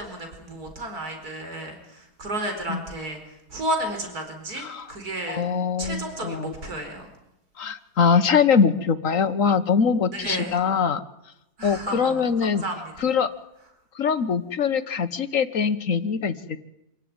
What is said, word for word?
때문에 공부 못하는 아이들 그런 애들한테 후원을 해준다든지 그게 어, 최종적인 목표예요. 아, 삶의 목표가요? 와, 너무 네. 멋지시다. 어, 그러면은, 감사합니다. 그런, 그런 목표를 가지게 된 계기가 있을까요?